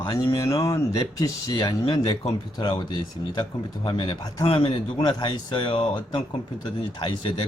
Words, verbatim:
아니면은 내 피씨 아니면 내 컴퓨터라고 되어 있습니다. 컴퓨터 화면에 바탕화면에 누구나 다 있어요. 어떤 컴퓨터든지 다 있어요. 내